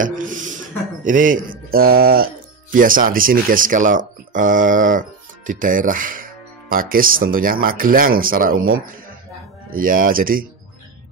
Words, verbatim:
Ini uh, biasa di sini guys, kalau uh, di daerah Pakis tentunya, Magelang secara umum ya. Jadi